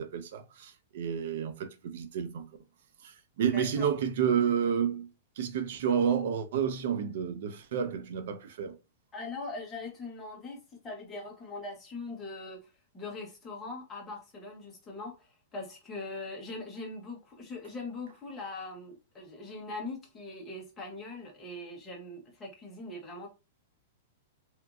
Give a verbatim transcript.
appelle ça. Et en fait, tu peux visiter le vin. Quoi. Mais, mais sinon, qu'est-ce que, qu'est-ce que tu aurais aussi envie de, de faire que tu n'as pas pu faire? Alors, euh, j'allais te demander si tu avais des recommandations de, de restaurants à Barcelone, justement, parce que j'aime, j'aime beaucoup, je- j'aime beaucoup la... J'ai une amie qui est espagnole et j'aime sa cuisine est vraiment